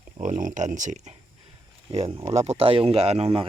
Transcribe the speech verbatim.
o nung tansi. Yan, wala po tayong gaano